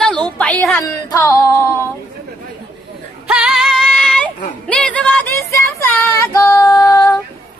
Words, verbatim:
的路背很痛。嘿，你是我的小傻哥。